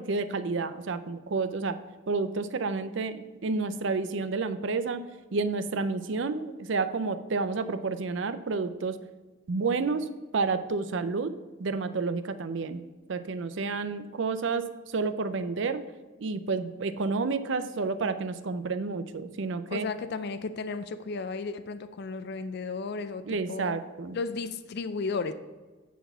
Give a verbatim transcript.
de calidad, o sea, como o sea, productos que realmente en nuestra visión de la empresa y en nuestra misión sea como te vamos a proporcionar productos buenos para tu salud dermatológica también, o sea, que no sean cosas solo por vender y pues económicas solo para que nos compren mucho, sino que... O sea que también hay que tener mucho cuidado ahí de pronto con los revendedores o tipo Exacto. los distribuidores.